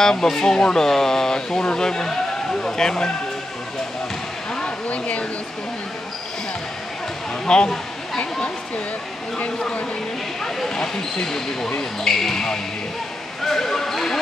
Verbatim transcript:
Before the quarter's over, can we? One game we're going to score one hundred. Huh? Ain't close to it. One game we score one hundred. I can see the little head and not in head.